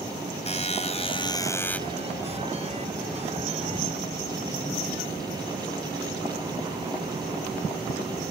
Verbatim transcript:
(no speech)